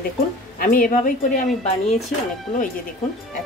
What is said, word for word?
দেখুন আমি এভাবেই করে আমি বানিয়েছি অনেকগুলো, এই যে দেখুন